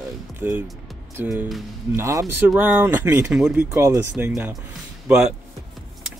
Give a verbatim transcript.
the, the knobs around. I mean, what do we call this thing now? But